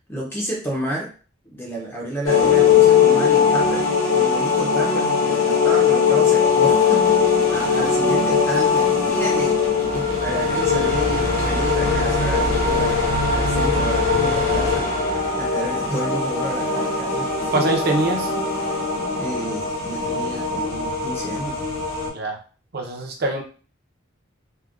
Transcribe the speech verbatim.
Lo quise tomar, de la, abrí la ladera, lo quise tomar y el tupper, el bonito tupper, estaba marcado, se acabó al siguiente instante. Mírale, agarré y salí, salí de la casa, al centro de la casa, todo el mundo por la casa. ¿Cuántos años tenías? Eh, yo tenía como quince años. Ya, pues eso está bien.